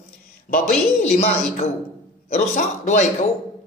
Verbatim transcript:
Babi lima ekor, rusa dua ekor.